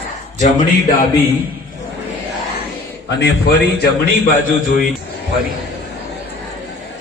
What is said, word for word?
જમણી ડાબી અને ફરી જમણી બાજુ જોઈ ફરી